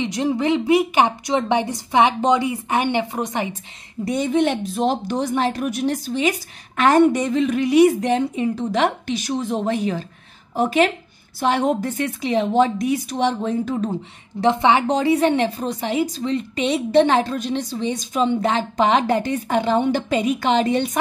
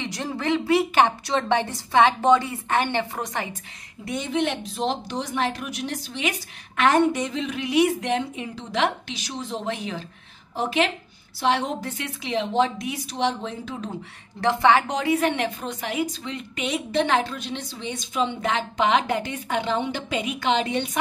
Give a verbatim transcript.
region will be captured by these fat bodies and nephrocytes. They will absorb those nitrogenous waste and they will release them into the tissues over here. Okay. So I hope this is clear what these two are going to do. The fat bodies and nephrocytes will take the nitrogenous waste from that part that is around the pericardial side